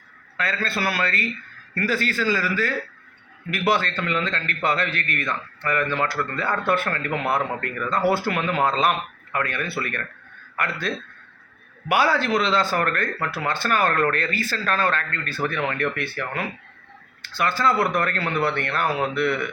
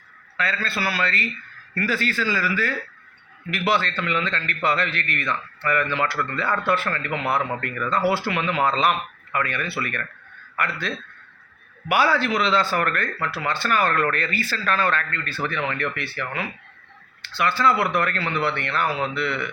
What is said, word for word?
நான் ஏற்கனவே சொன்ன மாதிரி இந்த சீசன்லேருந்து பிக் பாஸ் எயிட் தமிழ் வந்து கண்டிப்பாக விஜய் டிவி தான். அதில் இந்த மாற்றத்தை வந்து அடுத்த வருஷம் கண்டிப்பாக மாறும் அப்படிங்கிறது தான். ஹோஸ்ட்டும் வந்து மாறலாம் அப்படிங்கிறதையும் சொல்லிக்கிறேன். அடுத்து பாலாஜி முருகதாஸ் அவர்கள் மற்றும் அர்ச்சனா அவர்களுடைய ரீசெண்டான ஒரு ஆக்டிவிட்டிஸை பற்றி நம்ம கண்டிப்பாக பேசி ஆகணும். ஸோ அர்ச்சனா பொறுத்த வரைக்கும் வந்து பார்த்திங்கன்னா அவங்க வந்து